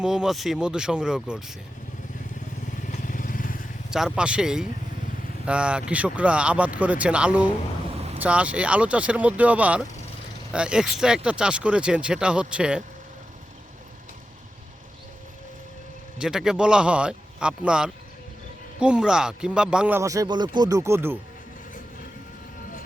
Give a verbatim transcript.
মৌমাছি মধু সংগ্রহ করছে। চারপাশেই কৃষকরা আবাদ করেছেন আলু চাষ। এই আলু চাষের মধ্যে আবার এক্সট্রা একটা চাষ করেছেন, সেটা হচ্ছে যেটাকে বলা হয় আপনার কুমড়া, কিংবা বাংলা ভাষায় বলে কদু। কদু